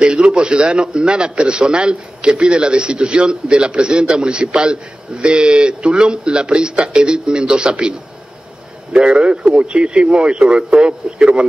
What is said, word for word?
del Grupo Ciudadano, nada personal, que pide la destitución de la presidenta municipal de Tulum, la priista Edith Mendoza Pino. Le agradezco muchísimo y sobre todo pues quiero mandar